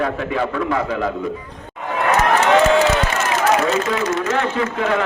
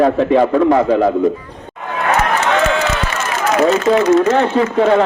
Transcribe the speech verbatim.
त्यासाठी आपण मागे लागलो. उद्या शिफ्ट करायला